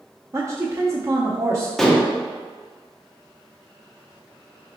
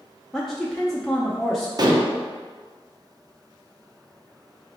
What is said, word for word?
Much depends upon the horse.